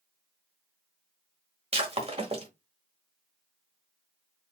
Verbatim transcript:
(no speech)